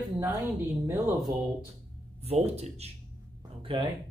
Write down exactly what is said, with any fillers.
ninety millivolt voltage, okay?